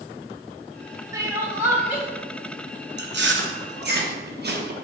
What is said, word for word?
They don't love me.